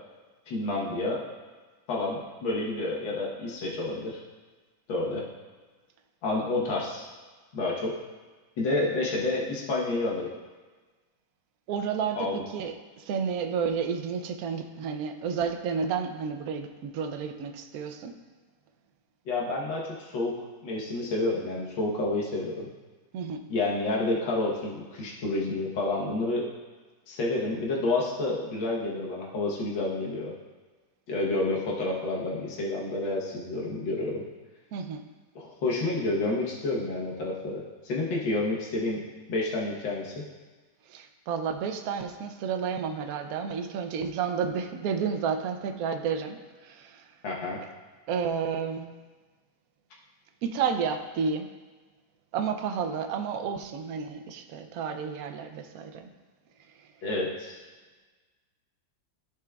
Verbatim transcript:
Finlandiya falan böyle gidiyor. Ya da İsveç olabilir. Dörde. An- O tarz daha çok. Bir de beşe de İspanya'yı alırım. Oralarda Al. peki seni böyle ilgini çeken git hani özellikle neden hani buraya git- buralara gitmek istiyorsun? Ya ben daha çok soğuk mevsimi seviyorum. Yani soğuk havayı seviyorum. Hı hı. Yani yerde kar olsun, kış turizmi falan bunları severim. Bir de doğası da güzel gelir bana. Havası güzel geliyor. Ya gördüğüm fotoğraflardan Instagram'da Reels izliyorum, görüyorum. Hı hı. Hoşuma gidiyor, görmek istiyorum yani o tarafları. Senin peki görmek istediğin beş tane ülke hangisi? Valla beş tanesini sıralayamam herhalde ama ilk önce İzlanda de- dedim zaten tekrar derim. Aha. Ee, İtalya diyeyim ama pahalı ama olsun hani işte tarihi yerler vesaire. Evet.